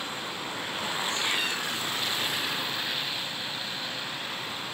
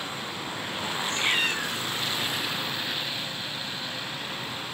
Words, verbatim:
(no speech)